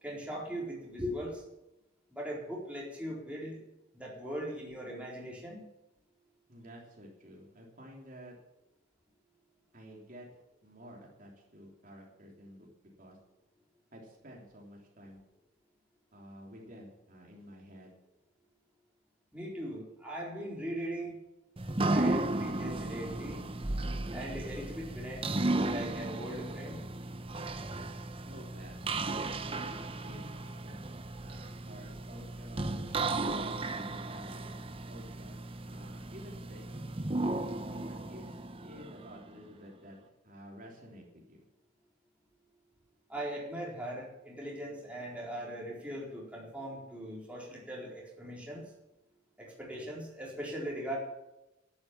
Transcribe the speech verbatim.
can shock you with visuals, but a book lets you build that world in your imagination. That's so true. I find that I get more attached to characters in books because I've spent so much time uh, with them uh, in my head. Me too. I've been rereading Pride and Prejudice lately, and Elizabeth Bennet feels like an old friend. Oh, absolutely. Characters are also complex and emotional. Uh, even today, what is it about Elizabeth that uh, resonate with you? I admire her intelligence and her refusal to conform to societal expectations, expectations, especially regard